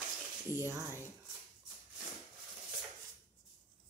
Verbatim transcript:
Yeah.